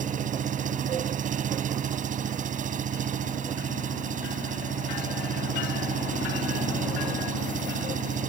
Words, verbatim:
(no speech)